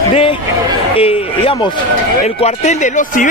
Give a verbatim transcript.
de, eh, digamos, el cuartel de los civiles.